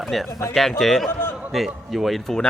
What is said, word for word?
เนี่ยมันแกล้งเจ๊นี่อยู่กับอินฟูนะ